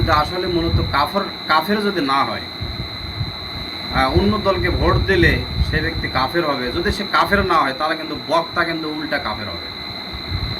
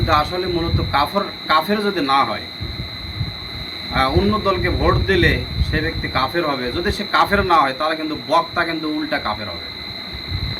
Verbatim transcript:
এটা আসলে মূলত কাফের কাফের যদি না হয়, অন্য দলকে ভোট দিলে সে ব্যক্তি কাফের হবে, যদি সে কাফের না হয় তাহলে কিন্তু বক্তা কিন্তু উল্টা কাফের হবে।